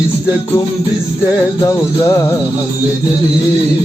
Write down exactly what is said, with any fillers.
Bizde kum bizde dalga hazmederiz.